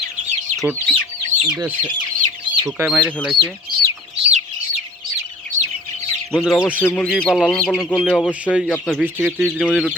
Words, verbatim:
ঠোঁট ঠোকায় মাইরে ফেলাইছে। বন্ধুরা অবশ্যই মুরগি পালন লালন পালন করলে অবশ্যই আপনার বিশ থেকে তিরিশ দিনের মধ্যে